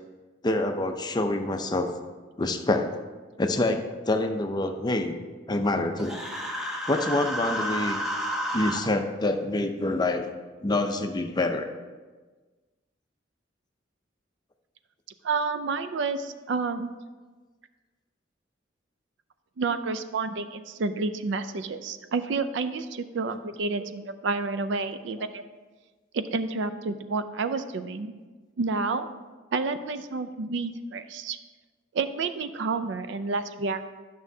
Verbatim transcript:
they're about showing myself respect. It's like telling the world, hey, I matter too. What's one boundary you set that made your life noticeably better? Uh, mine was um, not responding instantly to messages. I feel I used to feel obligated to reply right away, even if it interrupted what I was doing. Now, I let myself breathe first. It made me calmer and less reactive.